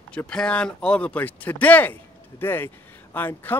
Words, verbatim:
Japan, all over the place. Today, today, I'm coming